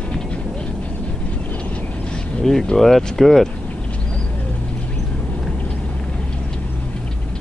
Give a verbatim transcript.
There you go, that's good.